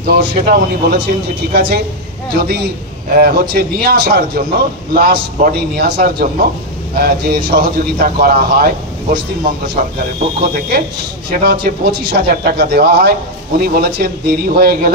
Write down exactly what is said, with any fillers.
তো সেটা উনি বলেছেন যে ঠিক আছে, যদি হচ্ছে নিয়ে আসার জন্য লাশ বডি নিয়ে আসার জন্য যে সহযোগিতা করা হয় পশ্চিমবঙ্গ সরকারের পক্ষ থেকে, সেটা হচ্ছে পঁচিশ হাজার টাকা দেওয়া হয়। উনি বলেছেন দেরি হয়ে গেলে